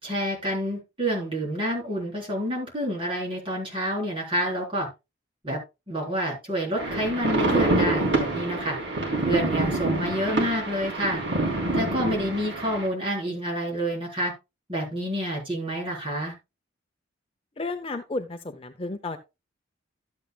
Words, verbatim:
แชร์กันเรื่องดื่มน้ำอุ่นผสมน้ำผึ้งอะไรในตอนเช้าเนี่ยนะคะแล้วก็แบบบอกว่าช่วยลดไขมันในเลือดได้แบบนี้น่ะค่ะเพื่อนเนี่ยส่งมาเยอะมากเลยค่ะแต่ก็ไม่ได้มีข้อมูลอ้างอิงอะไรเลยนะคะแบบนี้เนี่ยจริงไหมล่ะคะเรื่องน้ำอุ่นผสมน้ำผึ้งตอน